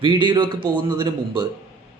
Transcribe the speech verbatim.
വീഡിയോയിലേക്ക് പോകുന്നതിന് മുമ്പ്